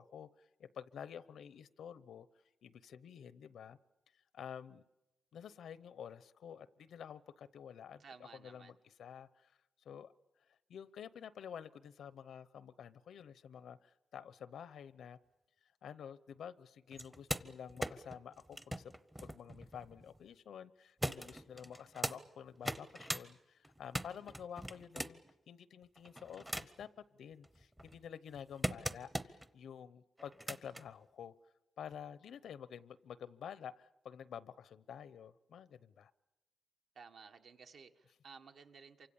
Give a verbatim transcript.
ako. Eh, 'pag lagi ako naiistorbo, ibig sabihin 'di ba, um, nasasayang yung oras ko at 'di nila ako mapagkatiwalaan 'pag ako Tama na lang naman. mag-isa. So, yung kaya pinapaliwanag ko din sa mga kamag-anak ko yun or sa mga tao sa bahay na ano, 'di ba gusto ginugusto nilang makasama ako 'pag sa 'pag mga may family occasion, ginugusto nilang makasama ako 'pag nagbabakasyon. Um, para magawa ko yun ng hindi tumitingin sa office, dapat din hindi nila ginagambala yung pagtatrabaho ko para hindi na tayo magan magambala 'pag nagbabakasyon tayo, mga gano'n ba? Tama ka diyan kasi, ah, maganda rin ta